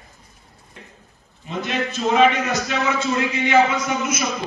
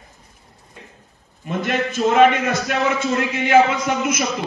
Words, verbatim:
म्हणजे चोराने रस्त्यावर चोरी केली आपण समजू शकतो.